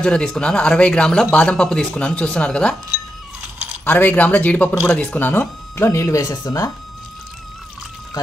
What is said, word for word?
ఖర్జూర తీసుకున్నాను, అరవై గ్రాముల బాదం పప్పు తీసుకున్నాను, చూస్తున్నారు కదా, అరవై గ్రాముల జీడిపప్పును కూడా తీసుకున్నాను. ఇట్లా నీళ్ళు వేసేస్తున్నా.